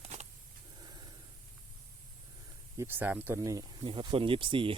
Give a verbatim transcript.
ยี่สิบสามต้นนี้นี่ครับต้นยี่สิบสี่